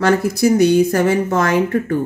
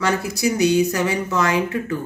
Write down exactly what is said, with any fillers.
మనకి ఇచ్చింది seven point two.